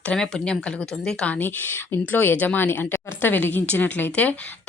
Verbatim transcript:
మాత్రమే పుణ్యం కలుగుతుంది. కానీ ఇంట్లో యజమాని అంటే భర్త వెలిగించినట్లయితే